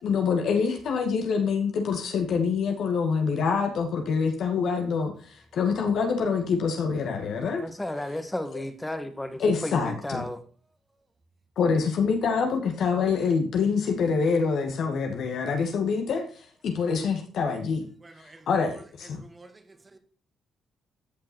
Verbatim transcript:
No, bueno, él estaba allí realmente por su cercanía con los Emiratos, porque él está jugando, creo que está jugando para un equipo de Saudi Arabia, ¿verdad? Casa de Arabia Saudita y por eso fue Exacto. invitado. Por eso fue invitado, porque estaba el, el príncipe heredero de, Saudi, de Arabia Saudita y por eso él estaba allí. Bueno, el Ahora, rumor, el rumor de que esa